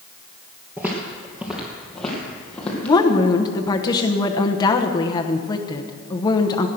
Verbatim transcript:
One wound the partition would undoubtedly have inflicted, a wound on